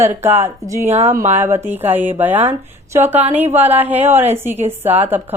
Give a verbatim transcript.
सरकार। जी हां, मायावती का ये बयान चौंकाने वाला है और इसी के साथ अब